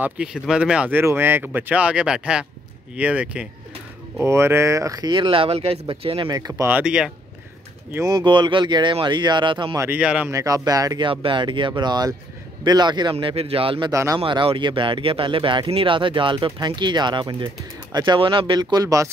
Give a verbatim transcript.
आपकी खिदमत में हाजिर हुए हैं। एक बच्चा आके बैठा है, ये देखें, और अखीर लेवल का इस बच्चे ने हमें खपा दिया। यूँ गोल गोल गेड़े मारी जा रहा था मारी जा रहा हमने कहा अब बैठ गया अब बैठ गया बहरहाल बिल आखिर हमने फिर जाल में दाना मारा और ये बैठ गया। पहले बैठ ही नहीं रहा था, जाल पे फेंक ही जा रहा पंजे। अच्छा वो ना बिल्कुल बस